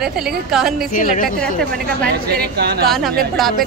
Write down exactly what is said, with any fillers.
थे लेकिन कान नीचे लटक रहे थे। मैंने कहा बहन तेरे कान हमें बुढ़ापे